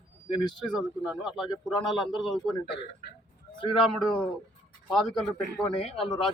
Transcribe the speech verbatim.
నేను హిస్టరీ చదువుకున్నాను, అట్లాగే పురాణాలు అందరూ చదువుకొని ఉంటారు. శ్రీరాముడు పాదుకలు పెట్టుకొని వాళ్ళు